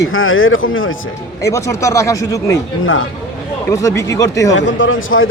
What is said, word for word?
হ্যাঁ এরকমই হয়েছে। এই বছর তো আর রাখার সুযোগ নেই না, এবছর বিক্রি করতেই হবে। এখন ধরুন ছয়